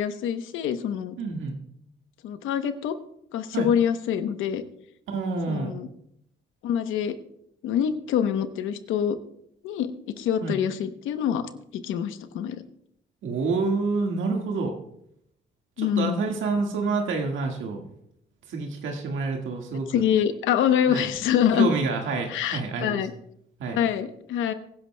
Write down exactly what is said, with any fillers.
やすいし、その、うんうん。そのターゲットがはい。絞りやすいので、ああ、その、同じのに興味持ってる人に行き渡はい。りやすいっていうのは聞きました、この間。おー、なるほど。ちょっとあかうん。りさん、そのあたりの話を次聞かせてもらえると、すごく、次、あ、わかりまはい、した。興味が、はい、はい、あります。はい。はい。はい。はい。